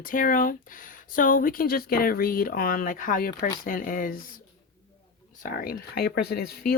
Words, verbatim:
tarot. So we can just get a read on like how your person is, sorry, how your person is feeling.